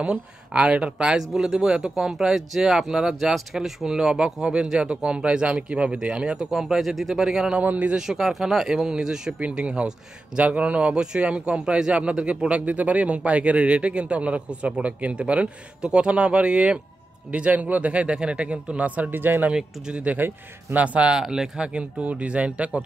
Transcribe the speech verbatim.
এমন। আর এটার প্রাইস বলে দেবো, এত কম প্রাইস যে আপনারা জাস্ট খালি শুনলে অবাক হবেন যে এত কম প্রাইসে আমি কিভাবে দিই। আমি এত কম প্রাইসে দিতে পারি কারণ আমার নিজস্ব কারখানা এবং নিজস্ব প্রিন্টিং হাউস, যার কারণে অবশ্যই আমি কম প্রাইসে আপনাদেরকে প্রোডাক্ট দিতে পারি এবং পাইকারি রেটে কিন্তু আপনারা খুচরা প্রোডাক্ট কিনতে পারেন। তো কথা না বাড়িয়ে ডিজাইনগুলো দেখাই। দেখেন এটা কিন্তু নাসার ডিজাইন, আমি একটু যদি দেখাই, নাসা লেখা কিন্তু ডিজাইনটা কত